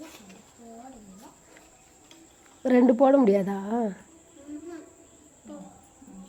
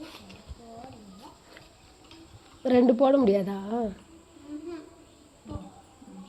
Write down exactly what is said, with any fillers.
ரெண்டு போட முடியாதா?